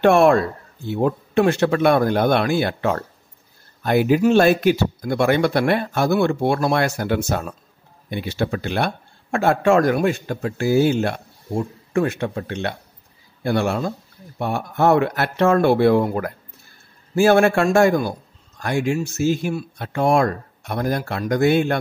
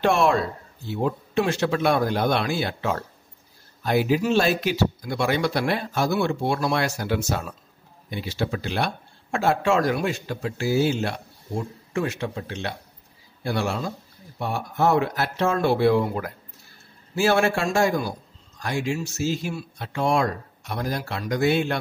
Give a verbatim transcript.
all. ഈ ഒട്ടും ഇഷ്ടപ്പെട്ടില്ല പറഞ്ഞില്ല, അതാണ് ഈ at all. I didn't like it എന്ന് പറയുമ്പോൾ തന്നെ അതും ഒരു പൂർണ്ണമായ സെൻറ്റൻസ് ആണ്. എനിക്കിഷ്ടപ്പെട്ടില്ല. ബട്ട് at all പറയുമ്പോൾ ഇഷ്ടപ്പെട്ടേ ഇല്ല, ഒട്ടും ഇഷ്ടപ്പെട്ടില്ല എന്നുള്ളതാണ്. ഇപ്പോൾ ആ ഒരു at allൻ്റെ ഉപയോഗം കൂടെ. നീ അവനെ കണ്ടായിരുന്നു. I didn't see him at all. അവനെ ഞാൻ കണ്ടതേ ഇല്ല